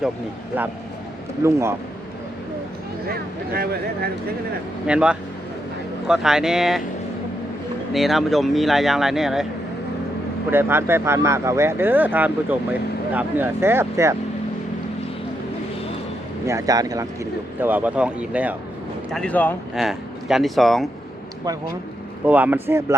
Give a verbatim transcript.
จบนี่หลับลุงงอกเห็นปะก็ถ่ายแน่นี่ท่านผู้ชมมีลายยางลายแน่เลยผู้ใดผ่านไปผ่านมากับแวะเด้อท่านผู้ชมไปหลับเนื้อแซ่บแซ่บเนี่ยอาจารย์กำลังกินอยู่แต่ว่าปลาทองอิ่มแล้วจานที่สองอ่าจานที่สองปล่อยผมเพราะว่ามันแซ่บ